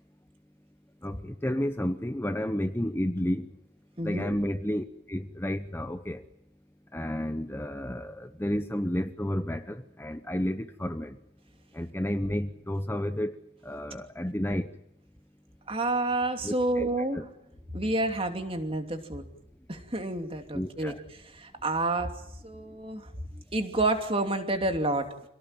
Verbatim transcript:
Okay, tell me something. But I'm making idli, like Mm-hmm. I'm making it right now. Okay, and uh, there is some leftover batter, and I let it ferment. And can I make dosa with it uh, at the night? Ah, Which came so better? we are having another food in that, okay. Yeah. Ah, so it got fermented a lot.